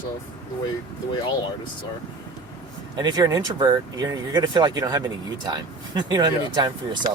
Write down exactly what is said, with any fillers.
stuff the way the way all artists are. And if you're an introvert, you're you're gonna feel like you don't have any you time. You don't have yeah. any time for yourself.